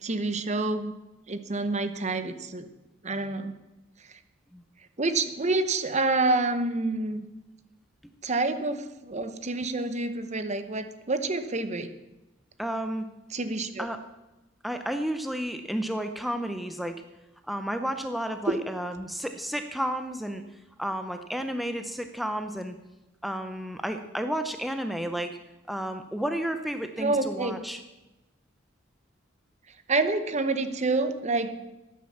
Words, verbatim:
T V show, it's not my type. It's I don't know. Which which um type of, of T V show do you prefer? Like what what's your favorite Um, T V show? uh, I, I usually enjoy comedies. Like, um, I watch a lot of like um, sit- sitcoms and um, like animated sitcoms, and um, I I watch anime. Like, um, what are your favorite things to Oh, okay. watch? I like comedy too. Like